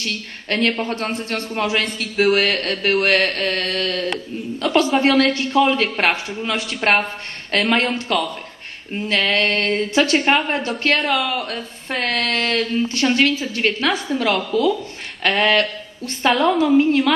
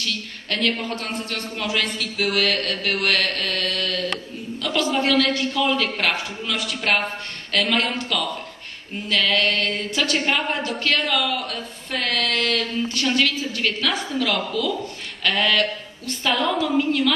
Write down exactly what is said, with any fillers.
Dzieci niepochodzące z związków małżeńskich były, były no, pozbawione jakichkolwiek praw, w szczególności praw majątkowych. Co ciekawe, dopiero w tysiąc dziewięćset dziewiętnastym roku ustalono minimalną